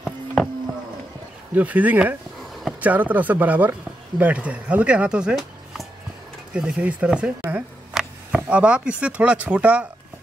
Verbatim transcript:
जो फिलिंग है चारों तरफ से बराबर बैठ जाए, हल्के हाथों से। ये देखिए इस तरह से है। अब आप इससे थोड़ा छोटा